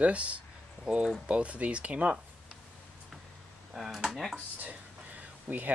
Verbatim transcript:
this, well, both of these came up. Uh, next, we have